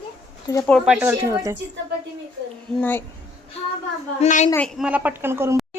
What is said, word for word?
तुझ्या पोळपाटवर ठेवते. नाही नाही नाही मला पटकन करून